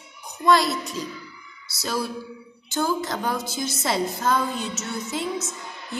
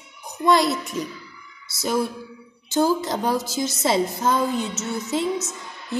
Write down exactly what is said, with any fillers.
quietly. So talk about yourself, how you do things.